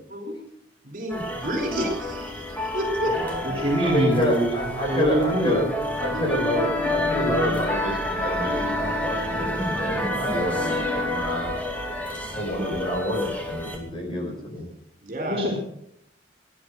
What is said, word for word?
Being greedy. I could have, I could have, I could have, I could have learned, I could have learned about this. I wanted what I wanted, and they give it to me. Yeah.